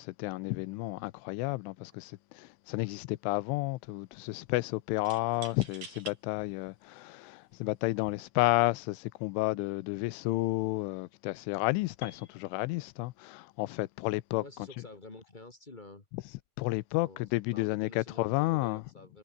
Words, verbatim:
C'était un événement incroyable hein, parce que ça n'existait pas avant, tout, tout ce space opéra, ces, ces batailles, euh, ces batailles dans l'espace, ces combats de, de vaisseaux euh, qui étaient assez réalistes, hein, ils sont toujours réalistes hein, en fait pour l'époque. Ouais, quand tu... ça a vraiment créé un style. Euh... Pour l'époque, début des années quatre-vingts. Ça a vraiment